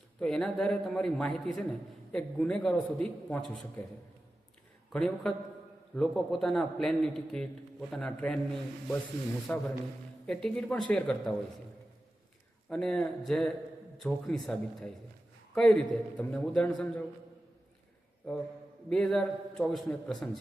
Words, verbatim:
તો એના આધારે તમારી માહિતી છે ને એ ગુનેગારો સુધી પહોંચી શકે છે. ઘણી વખત લોકો પોતાના પ્લેનની ટિકિટ, પોતાના ટ્રેનની, બસની, મુસાફરીની એ ટિકિટ પણ શેર કરતા હોય છે અને જે જોખમી સાબિત થાય છે. કઈ રીતે? તમને ઉદાહરણ સમજાવું. બે હજાર ચોવીસનો એક પ્રસંગ છે.